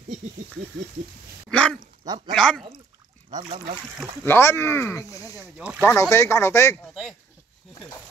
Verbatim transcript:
Lâm Lâm Lâm Lâm Lâm Lâm Con đầu tiên, con đầu tiên